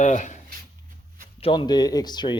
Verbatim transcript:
Uh, John Deere X three